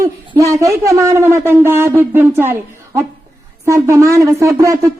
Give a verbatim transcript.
ఏకైక మానవ మతంగా అభివృద్ధించాలి. సర్వమానవ సభ్యత